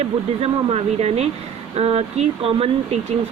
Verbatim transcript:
Buddhism और महावीरा ने की कॉमन टीचिंग्स